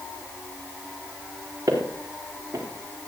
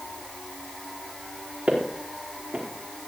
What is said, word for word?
(no speech)